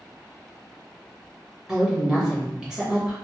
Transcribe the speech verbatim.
I owed him nothing except my